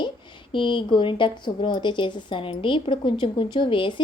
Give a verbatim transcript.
ఈ గోరింటాకు శుభ్రం అయితే చేసేస్తానండి. ఇప్పుడు కొంచెం కొంచెం వేసి